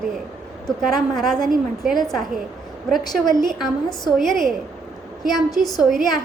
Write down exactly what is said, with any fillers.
तुकाराम महाराजांनी म्हटलेलंच आहे, वृक्षवल्ली आम्हा सोयरे, ही आमची सोयरी आहे.